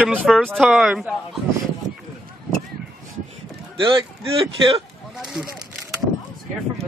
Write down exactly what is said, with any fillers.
Tim's first time. Do it, do it, kid. Scared from